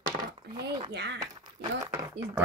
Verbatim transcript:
Hey, yeah. You know, he's